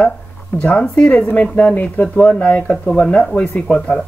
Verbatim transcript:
ಝಾನ್ಸಿ ರೆಜಿಮೆಂಟ್ನ ನೇತೃತ್ವ ನಾಯಕತ್ವವನ್ನು ವಹಿಸಿಕೊಳ್ತಾಳೆ.